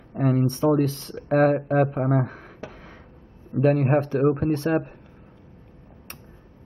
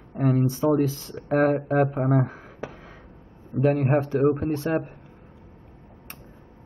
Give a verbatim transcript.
and install this uh, app, and uh, then you have to open this app,